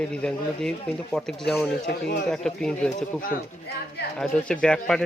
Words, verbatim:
এই ডিজাইনগুলো দিয়ে কিন্তু প্রত্যেকটি জামার নিচে কিন্তু একটা প্রিন্ট রয়েছে, খুব সুন্দর। আর এটা হচ্ছে ব্যাক পার্ট।